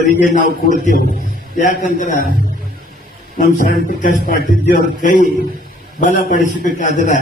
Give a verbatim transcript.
ಅವರಿಗೆ ನಾವು ಕೊಡ್ತೇವೆ. ಯಾಕಂದ್ರೆ ನಮ್ಮ ಶರಣ್ ಪ್ರಕಾಶ್ ಪಾಟೀಲ್ ಜಿ ಅವ್ರ ಕೈ ಬಲಪಡಿಸಬೇಕಾದ್ರೆ